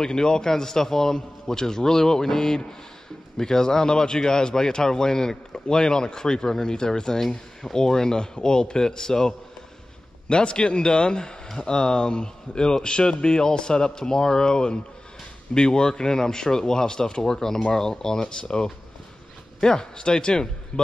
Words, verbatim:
We can do all kinds of stuff on them, which is really what we need, because I don't know about you guys, but I get tired of laying, in a, laying on a creeper underneath everything or in the oil pit. So that's getting done. Um, it should be all set up tomorrow and be working, and I'm sure that we'll have stuff to work on tomorrow on it. So yeah, stay tuned. But